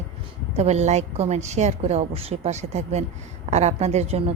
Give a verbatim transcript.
তবে like comment share করে অবশ্যই পাশে থাকবেন। আর আপনাদের জন্য